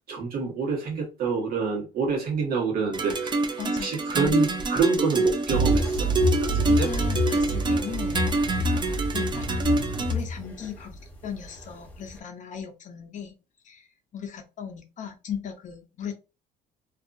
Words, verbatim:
점점 오래 생겼다고 그런 오래 생긴다고 그러는데 사실 그런 그런 거는 못 경험했어. 근데 오래 잠기 박병이었어. 그래서 나는 아예 없었는데 우리 갔다 오니까 진짜 그 물에